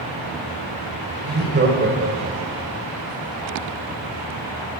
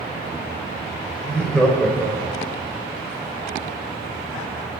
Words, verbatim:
(no speech)